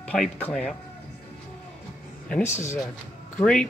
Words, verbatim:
pipe clamp. And this is a great